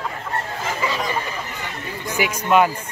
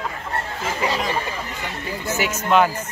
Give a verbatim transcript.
Six months.